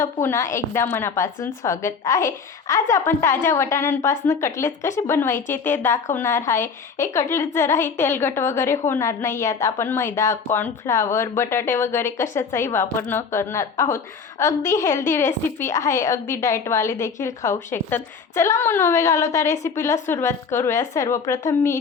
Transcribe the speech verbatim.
पुन्हा एकदा मनापासून स्वागत आहे। आज आपण ताज्या वाटाण्यांपासून कटलेट कसे बनवायचे ते दाखवणार आहे। हे कटलेट जराही तेलकट वगैरे होणार नाही। यात आपण मैदा, कॉर्नफ्लावर, बटाटे वगैरे कशाचाही वापर न करणार आहोत। अगदी हेल्दी रेसिपी आहे, अगदी डाएटवाले देखील खाऊ शकतात। चला मग न वेळ घालवता रेसिपीला सुरुवात करूया। सर्वप्रथम मी